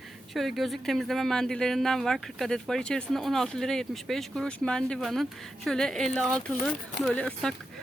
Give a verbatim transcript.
Şöyle gözlük temizleme mendillerinden var. kırk adet var. İçerisinde on altı lira yetmiş beş kuruş. Mendiva'nın şöyle elli altılı böyle ıslak